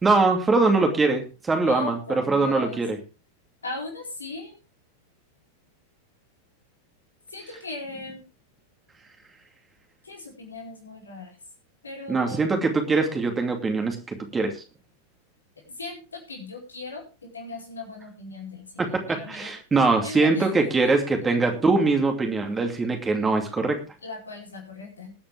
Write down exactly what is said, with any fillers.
No, Frodo no lo quiere. Sam lo ama, pero Frodo no lo Pues quiere. aún así, siento que tienes opiniones muy raras, No, pero siento que tú quieres que yo tenga opiniones que tú quieres. siento que yo quiero que tengas una buena opinión del cine, pero que No, siempre me siento que quieres que tenga tu misma opinión del cine que no es correcta. la cual es la correcta.